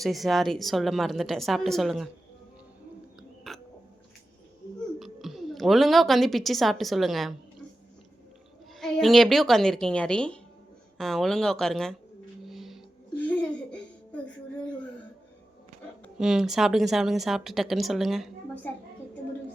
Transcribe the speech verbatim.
சரி சாரி சொல்ல மறந்துட்டேன். சாப்பிட்டு சொல்லுங்கள். ஒழுங்காக உட்காந்து பிச்சு சாப்பிட்டு சொல்லுங்கள். நீங்கள் எப்படி உட்காந்துருக்கீங்க ஹரி? ஆ ஒழுங்காக உட்காருங்க. ம் சாப்பிடுங்க சாப்பிடுங்க சாப்பிட்டு டக்குன்னு சொல்லுங்கள்.